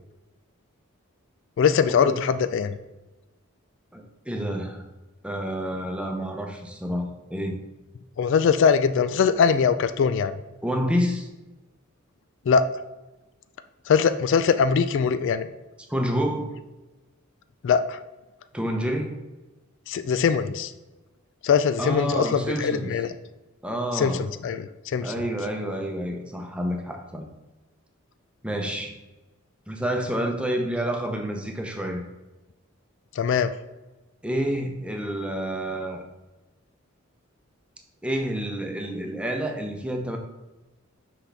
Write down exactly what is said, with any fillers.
ولسه بيتعرض لحد الآن. ايه ده؟ آه لا ما اعرفش الصراحة. ايه؟ هو مسلسل سهل جدا، مسلسل أنمي أو كرتون يعني. ون بيس؟ لا، مسلسل مسلسل أمريكي مري... يعني. سبونج بوب؟ لا. توم اند جيري؟ ذا سيمونز. مسلسل ذا سيمونز اه أصلا بيتعرض من سيمبسونز. هنا. اه سيمبسونز، أيوه ايوه سيمبسونز. ايوه ايوه ايوه صح، عندك حق طيب. ماشي. هسألك سؤال طيب ليه علاقة بالمزيكا شوية. تمام. ايه ال آه، ايه ال ال الآلة اللي فيها